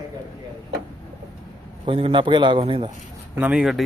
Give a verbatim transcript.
कोई नहीं नप के ला कुछ नहीं नवी गड्डी